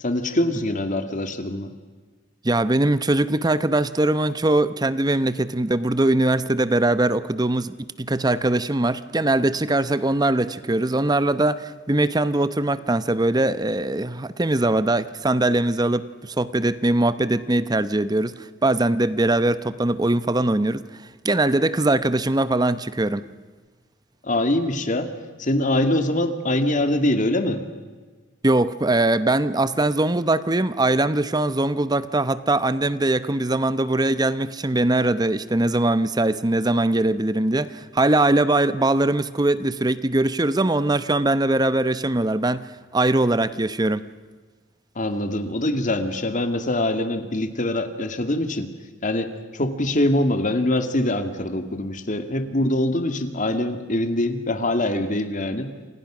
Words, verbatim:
Sen de çıkıyor musun genelde arkadaşlarınla? Ya benim çocukluk arkadaşlarımın çoğu kendi memleketimde. Burada üniversitede beraber okuduğumuz ilk birkaç arkadaşım var. Genelde çıkarsak onlarla çıkıyoruz. Onlarla da bir mekanda oturmaktansa böyle e, ha- temiz havada sandalyemizi alıp sohbet etmeyi, muhabbet etmeyi tercih ediyoruz. Bazen de beraber toplanıp oyun falan oynuyoruz. Genelde de kız arkadaşımla falan çıkıyorum. Aa, iyiymiş ya. Senin aile o zaman aynı yerde değil, öyle mi? Yok, e, ben aslen Zonguldaklıyım. Ailem de şu an Zonguldak'ta. Hatta annem de yakın bir zamanda buraya gelmek için beni aradı. İşte ne zaman müsaitsin, ne zaman gelebilirim diye. Hala aile bağ- bağlarımız kuvvetli, sürekli görüşüyoruz ama onlar şu an benimle beraber yaşamıyorlar. Ben ayrı olarak yaşıyorum. Anladım. O da güzelmiş ya. Ben mesela ailemle birlikte bera- yaşadığım için yani çok bir şeyim olmadı. Ben üniversiteyi de Ankara'da okudum işte. Hep burada olduğum için ailemin evindeyim ve hala evdeyim yani.